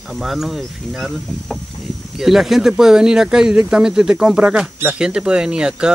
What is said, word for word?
a mano, el final. Eh, ¿Y la gente puede venir acá y directamente te compra acá? La gente puede venir acá.